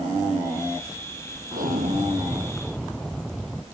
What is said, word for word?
(no speech)